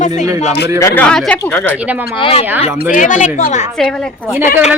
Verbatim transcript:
చెప్పు. ఈయన మా మావయ్య.